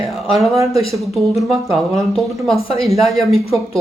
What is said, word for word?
Aralarda işte bu doldurmak lazım. Araları doldurmazsan illa ya mikrop